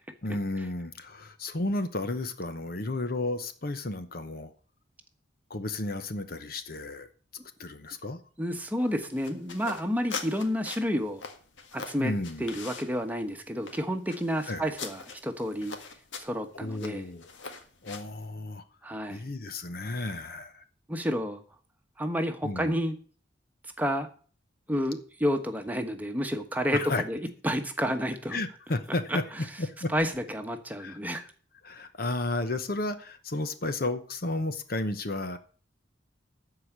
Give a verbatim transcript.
うーん。そうなるとあれですか、あの、いろいろスパイスなんかも個別に集めたりして作ってるんですか？うん、そうですね。まあ、あんまりいろんな種類を集めてうん。いるわけではないんですけど、基本的なスパイええ。スは一通り揃ったので、おお。ああ、はい。いいですね。むしろあんまりうん。他に使う用途がないので、むしろカレーとかはい。でいっぱい使わないとスパイスだけ余っちゃうので。ああ、じゃあそれは、そのスパイスは奥様も使い道は